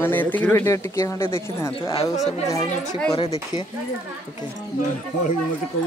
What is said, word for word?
मैंने ये वीडियो टिके खंडे देखी था तो आउ सब जहाँ देखिए ओके।